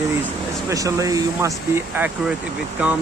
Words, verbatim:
Especially you must be accurate if it comes